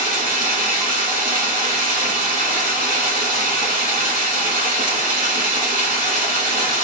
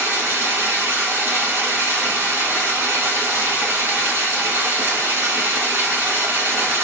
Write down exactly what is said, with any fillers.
(no speech)